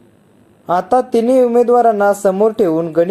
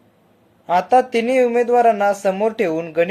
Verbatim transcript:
आता तिन्ही उमेदवारांना समोर ठेवून गणित